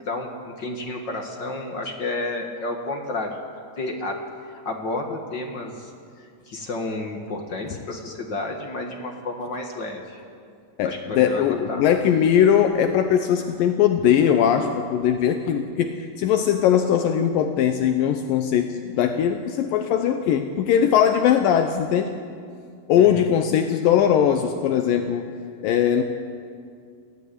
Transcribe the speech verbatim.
Dá um um quentinho no coração, acho que é é o contrário, ter a aborda temas que são importantes para a sociedade, mas de uma forma mais leve. Acho que você vai gostar. Black Mirror é para pessoas que têm poder, eu acho, para poder ver aquilo. Porque se você está na situação de impotência e vê uns conceitos daquilo, você pode fazer o quê? Porque ele fala de verdades, entende? Ou de conceitos dolorosos, por exemplo. É,